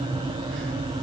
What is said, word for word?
(no speech)